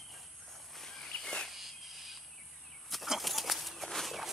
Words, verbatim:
(no speech)